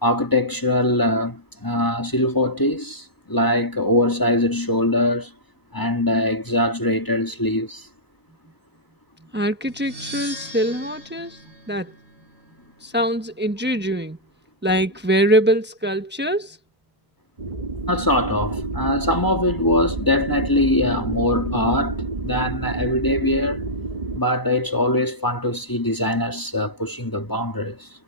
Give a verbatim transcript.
architectural uh, uh, silhouettes like oversized shoulders and uh, exaggerated sleeves. Architectural silhouettes? That sounds intriguing. Like wearable sculptures? Uh, sort of. Uh, some of it was definitely uh, more art than everyday wear, but it's always fun to see designers uh, pushing the boundaries.